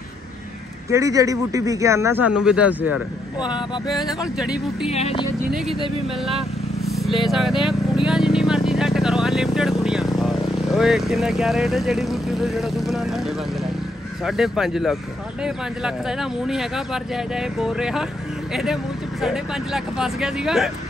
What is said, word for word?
ਕਿਹੜੀ ਜੜੀ ਬੂਟੀ ਪੀ ਕੇ ਆਣਾ ਸਾਨੂੰ ਵੀ ਦੱਸ ਯਾਰ। ਉਹ ਹਾਂ ਬਾਬੇ ਇਹਦੇ ਕੋਲ ਜੜੀ ਬੂਟੀ ਇਹ ਜੀ ਜਿਹਨੇ ਕਿਤੇ ਵੀ ਮਿਲਣਾ ਲੈ ਸਕਦੇ ਆ। ਕੁੜੀਆਂ ਜਿੰਨੀ ਮਰਜ਼ੀ ਸੈੱਟ ਕਰੋ ਅਨਲਿਮਿਟਡ ਕੁੜੀਆਂ। ਓਏ ਕਿੰਨਾ ਕਿਆ ਰੇਟ ਹੈ ਜੜੀ ਬੂਟੀ ਦਾ ਜਿਹੜਾ ਤੂੰ ਬਣਾਉਣਾ? ਸਾਢੇ ਪੰਜ ਲੱਖ। ਸਾਢੇ ਪੰਜ ਲੱਖ ਦਾ ਇਹਦਾ ਮੂੰਹ ਨਹੀਂ ਹੈਗਾ ਪਰ ਜਿਹੜਾ ਇਹ ਬੋਲ ਰਿਹਾ ਇਹਦੇ ਮੂੰਹ ਚ ਸਾਢੇ ਪੰਜ ਲੱਖ ਫਸ ਗਿਆ ਸੀਗਾ।